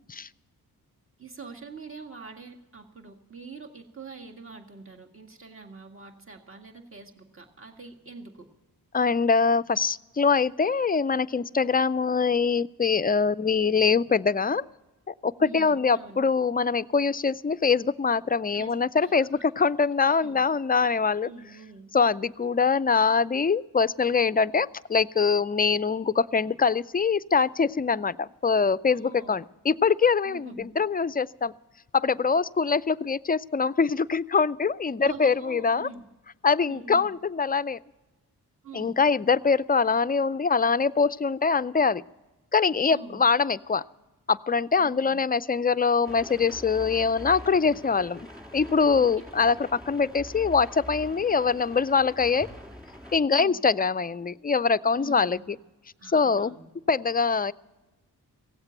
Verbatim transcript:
ఈ social media వాడే అప్పుడు మీరు ఎక్కువగా ఏది వాడుతుంటారు? ఇన్‌స్టాగ్రామా? వాట్సాపా? లేదా ఫేస్‌బుక్కా? అది ఎందుకు? అండ్ ఫస్ట్‌లో అయితే మనకి ఇన్‌స్టాగ్రాము ఈ ఫే ఆహ్, ఇవి లేవు పెద్దగా. ఒక్కటే హ్మ్. ఉంది. అవును. అప్పుడు మనం ఎక్కువ యూజ్ చేసింది ఫేస్‌బుక్ మాత్రమే. ఏమున్నా సరే ఫేస్‌బుక్కే. ఫేస్‌బుక్ అకౌంట్ ఉందా? ఉందా? అవును. ఉందా? అనేవాళ్ళు. హ్మ్. హ్మ్. సో, అది కూడా నాది పర్సనల్‌గా ఏంటంటే లైక్ నేను ఇంకొక ఫ్రెండ్ కలిసి స్టార్ట్ చేసిందనమాట. ఫ ఫేస్‌బుక్ ఓహ్! అకౌంట్. ఇప్పటికి అది మేము హుహుహు. ఇద్దరం యూజ్ చేస్తాం. అప్పుడెప్పుడో స్కూల్ లైఫ్‌లో క్రియేట్ చేసుకున్నాం ఫేస్‌బుక్ అకౌంట్ ఇద్దరి పేరు ఓహ్! మీద. హ్మ్. అది హ్మ్. ఇంకా హ్మ్. ఉంటుంది అలానే. హ్మ్. ఇంకా ఇద్దరి పేరుతో అలానే ఉంది. అలానే పోస్ట్‌లుంటాయి. అంతే అది. కానీ ఎప్ హ్మ్. వాడమెక్కువ. అప్పుడంటే ఓకే. అందులోనే మెసెంజర్‌లో మెసేజెస్ ఏమన్నా అక్కడే చేసేవాళ్ళం. ఇప్పుడు ఓకే. అదక్కడ పక్కన పెట్టేసి వాట్సాప్ అయింది. ఎవరి నంబర్స్ వాళ్ళకయ్యాయి. ఇంకా హ్మ్. ఇన్‌స్టాగ్రామ్ అయింది. ఎవరి అకౌంట్స్ హ్మ్. వాళ్ళకి. సో, అవునవును. పెద్దగా